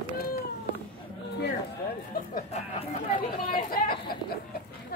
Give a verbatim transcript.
Here. He's ready my head.